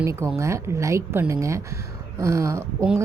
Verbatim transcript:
பண்ணிக்கோங்க, லைக் பண்ணுங்கள். உங்கள்